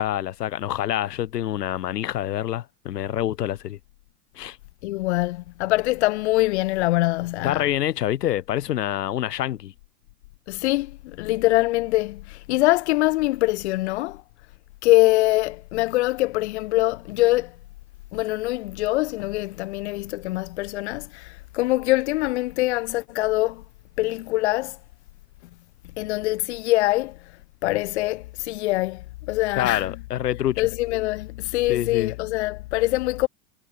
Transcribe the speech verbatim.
Ah, la sacan. Ojalá, yo tengo una manija de verla. Me re gustó la serie. Igual. Aparte está muy bien elaborada, o Está re sea. bien hecha, ¿viste? Parece una, una yankee. Sí, literalmente. ¿Y sabes qué más me impresionó? Que me acuerdo que, por ejemplo, yo, bueno, no yo, sino que también he visto que más personas, como que últimamente han sacado películas en donde el C G I parece C G I. O sea, Claro, es re trucho. pero sí me doy. Sí, Sí, sí, sí. o sea, parece muy